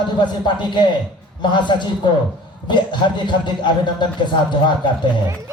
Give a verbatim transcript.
आदिवासी party के महासचिव को हार्दिक हार्दिक अभिनंदन के साथ जोहार करते हैं।